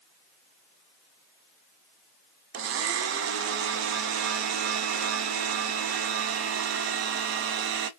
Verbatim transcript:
(no speech)